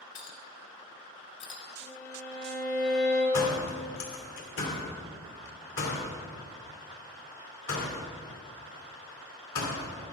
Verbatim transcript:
(no speech)